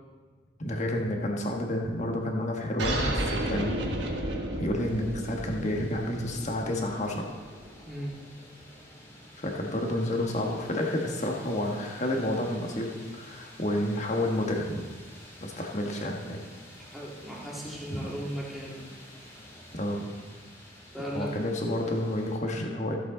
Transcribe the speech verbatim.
ده غير إن كان صاحبي ده برضه كان معانا في حلوان، بس كان بيقول لي إن ساعات كان بيرجع بيته الساعة تسعة عشرة، مم. فكان برضه نزوله صعب. في الآخر الصراحة هو خد الموضوع من بسيط وحول مدرب، مستحملش يعني. ما حسش إن له مكان. اه، هو كان نفسه برضه إن هو يخش اللي هو